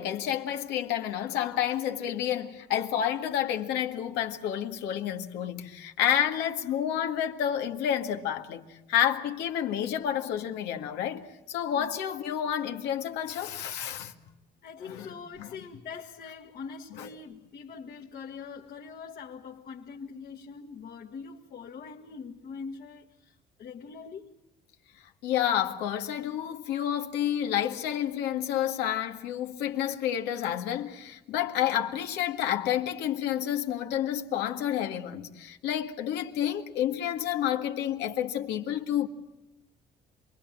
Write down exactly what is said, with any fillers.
I'll check my screen time and all. Sometimes it will be an I'll fall into that infinite loop and scrolling, scrolling, and scrolling. And let's move on with the influencer part. Like have became a major part of social media now, right? So what's your view on influencer culture? I think so. It's impressive. Honestly, people build career careers out of content creation. But do you follow any influencer regularly? Yeah, of course. I do few of the lifestyle influencers and few fitness creators as well. But I appreciate the authentic influencers more than the sponsored heavy ones. Like, do you think influencer marketing affects the people too?